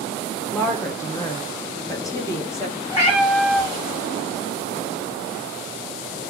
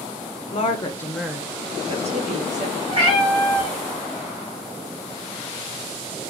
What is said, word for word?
Margaret Demers, a T V executive.